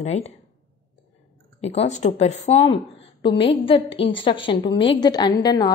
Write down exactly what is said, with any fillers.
right? Because to perform, to make that instruction, to make that and then or